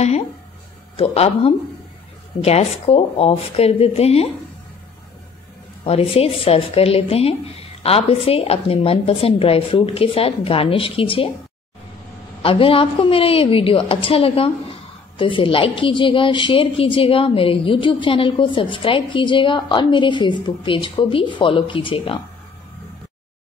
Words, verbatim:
है। तो अब हम गैस को ऑफ कर देते हैं और इसे सर्व कर लेते हैं। आप इसे अपने मनपसंद ड्राई फ्रूट के साथ गार्निश कीजिए। अगर आपको मेरा ये वीडियो अच्छा लगा तो इसे लाइक कीजिएगा, शेयर कीजिएगा, मेरे यूट्यूब चैनल को सब्सक्राइब कीजिएगा और मेरे फेसबुक पेज को भी फॉलो कीजिएगा।